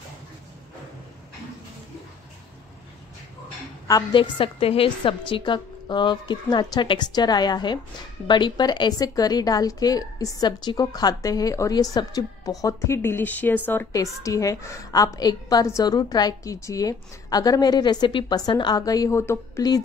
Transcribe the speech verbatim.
आप देख सकते हैं सब्जी का आ, कितना अच्छा टेक्सचर आया है। बड़ी पर ऐसे करी डाल के इस सब्जी को खाते हैं और ये सब्जी बहुत ही डिलीशियस और टेस्टी है। आप एक बार ज़रूर ट्राई कीजिए। अगर मेरी रेसिपी पसंद आ गई हो तो प्लीज़